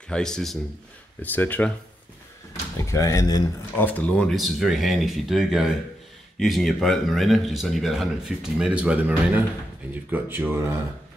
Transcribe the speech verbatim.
cases and et cetera. Okay, and then off the laundry, this is very handy if you do go using your boat at the marina, which is only about one hundred fifty metres away the marina, and you've got your uh,